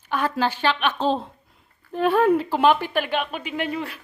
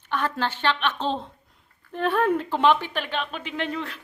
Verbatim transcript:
At nashock ako. Kumapit talaga ako. Tingnan nyo.